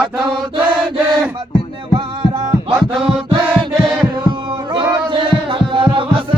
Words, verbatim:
बतौते मदीने वारा बतौते